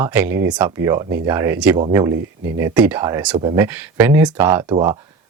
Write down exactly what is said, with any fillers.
အိမ်လေးတွေဆောက်ပြီးတော့နေကြတဲ့ရေပေါ်မြုပ်လေးအနေနဲ့တည်ထားတယ်ဆိုပေမဲ့ Venice ကသူက